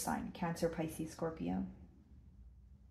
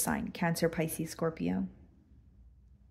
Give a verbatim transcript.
sign, Cancer, Pisces, Scorpio.